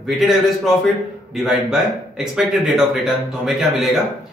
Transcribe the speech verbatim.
weighted average profit divide by expected rate of return, तो हमें क्या मिलेगा,